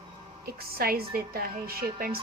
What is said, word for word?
एक साइज देता है, शेप एंड